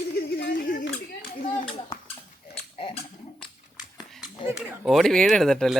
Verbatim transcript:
ഓടി വീടെടുത്തിട്ടല്ല